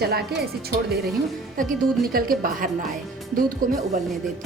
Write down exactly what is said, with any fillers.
चला के ऐसे छोड़ दे रही हूँ ताकि दूध निकल के बाहर ना आए। दूध को मैं उबलने देती हूँ।